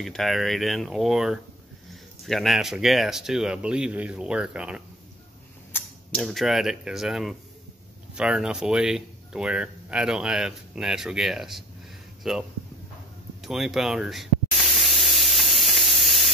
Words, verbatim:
You can tie right in, or if you got natural gas too, I believe these will work on it. Never tried it because I'm far enough away to where I don't have natural gas. So twenty pounders.